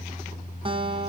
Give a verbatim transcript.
(no speech)